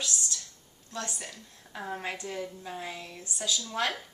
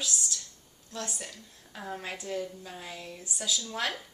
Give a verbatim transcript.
First lesson, um, I did my session one